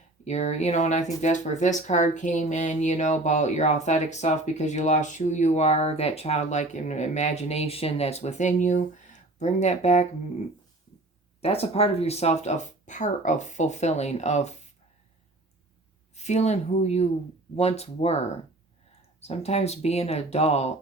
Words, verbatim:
You're, you know, and I think that's where this card came in, you know, about your authentic self, because you lost who you are, that childlike imagination that's within you. Bring that back. That's a part of yourself, a part of fulfilling, of feeling who you once were. Sometimes being an adult